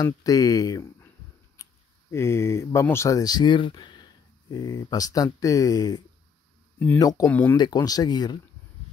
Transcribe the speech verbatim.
bastante, eh, vamos a decir, eh, bastante no común de conseguir.